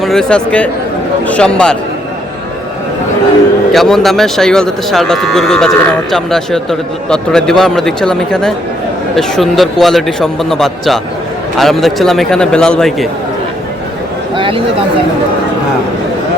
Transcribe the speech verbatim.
রয়েছে আজকে সোমবার। কেমন দামে শাহিওয়াল জাতের ষাঁড় বাছুর গরুগুলো বেচা কেনা হচ্ছে আমরা সে তথ্যটা দিব। আমরা দেখছিলাম এখানে বেশ সুন্দর কোয়ালিটি সম্পন্ন বাচ্চা, আর আমরা দেখছিলাম এখানে বেলাল ভাইকে।